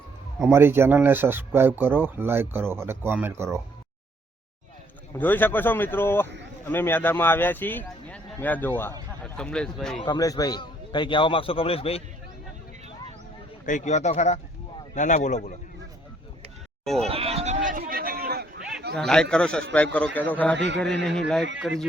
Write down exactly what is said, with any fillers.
અમારી ચેનલને સબસ્ક્રાઈબ કરો, લાઈક કરો અને કોમેન્ટ કરો. જોઈ શકો છો મિત્રો, અમે મેદાનમાં આવ્યા છીએ મેચ જોવા. કમલેશભાઈ કમલેશભાઈ કંઈ કહેવા માગશો? કમલેશભાઈ કંઈ કહો તો ખરા. ના ના બોલો બોલો. લાઈક કરો, સબસ્ક્રાઈબ કરો, કહેતો ખરા. કરી નહીં લાઈક કરજો.